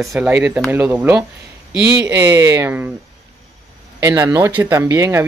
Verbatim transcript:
el aire también lo dobló. Y eh, en la noche también había